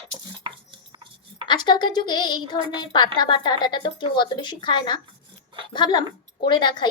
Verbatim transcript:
আজকালকার যুগে এই ধরনের পাতা বা ডাঁটা তো কেউ অত বেশি খায় না, ভাবলাম করে দেখাই।